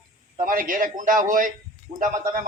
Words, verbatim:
તમારે ઘેરે કુંડા હોય, કુંડામાં તમે